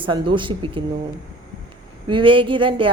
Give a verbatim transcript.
സന്തോഷിപ്പിക്കുന്നു. വിവേകി തൻ്റെ